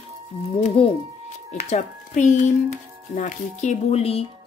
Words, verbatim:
মোহ, এটা প্রেম নাকি কেবলই